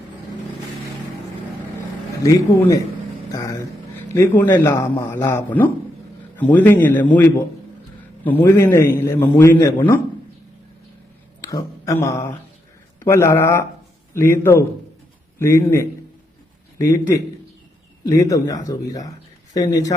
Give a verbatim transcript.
လေးကိုနဲ့ဒါလေးကိုနဲ့လာမှာလာပေါ့နော်မမွေးသိရင်လည်းမွေးပေါ့မမွေးသိနေရင်လည်းမမွေးနဲ့ပေါ့နော်ဟုတ်အမှတွက်လာတာလေးသုံးလေးနှစ်လေးတစ်လေးသုံးညဆိုပြီးဒါစနေချ